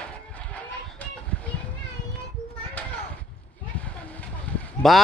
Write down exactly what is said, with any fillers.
Bye.